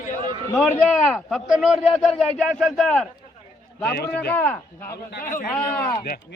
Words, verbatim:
Note द्या, फक्त note द्या जर घ्यायचे असेल तर घाबरू नका.